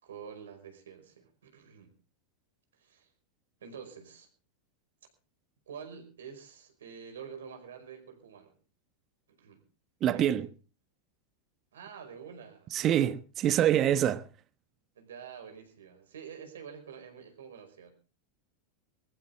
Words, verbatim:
con las de ciencia. Entonces, ¿cuál es eh, el órgano más grande del cuerpo humano? La piel. Ah, de una. Sí, sí sabía esa. Ya, buenísima. Sí, e- esa igual es, cono- es muy- es como conocida.